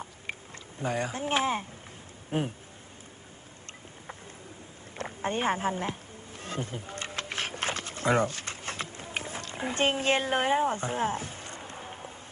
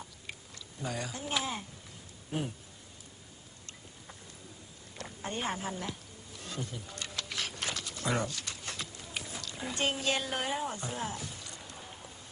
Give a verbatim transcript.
ไหนอ่ะนั่นไงอืมอธิษฐานทันไหมไม่หรอกจริงๆเย็นเลยถ้าถอดเสื้อ